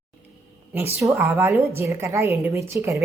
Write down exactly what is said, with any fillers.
next ఆవాలు, జీలకర్ర, ఎండుమిర్చి, కరివే